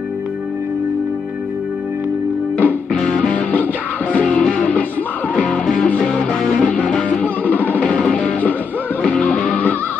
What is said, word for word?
(no speech)